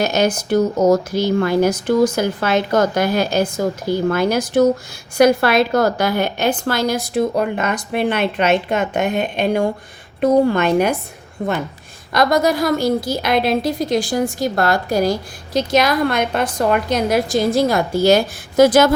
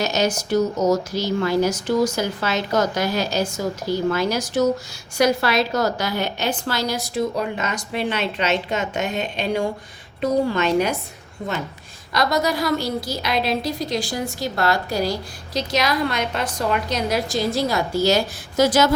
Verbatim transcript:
S two O three minus two, sulphide का होता है S O three minus two, sulphide का होता है एस माइनस टू और लास्ट में नाइट्राइड का आता है N O two minus one. अब अगर हम इनकी आइडेंटिफिकेशंस की बात करें कि क्या हमारे पास सॉल्ट के अंदर चेंजिंग आती है, तो जब